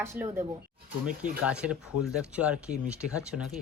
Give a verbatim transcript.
আসলেও দেবো। তুমি কি গাছের ফুল দেখছো আর কি মিষ্টি খাচ্ছ নাকি?